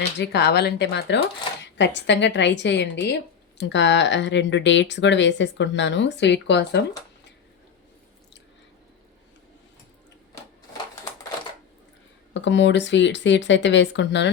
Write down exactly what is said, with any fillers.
Energy కావాలంటే మాత్రం ఖచ్చితంగా ట్రై చేయండి. ఇంకా రెండు డేట్స్ కూడా వేసేసుకుంటున్నాను స్వీట్ కోసం. ఒక మూడు స్వీట్ సీడ్స్ అయితే వేసుకుంటున్నాను.